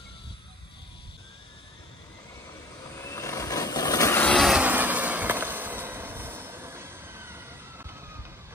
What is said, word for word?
(no speech)